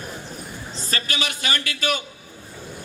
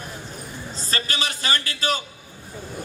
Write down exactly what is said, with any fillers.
September seventeenth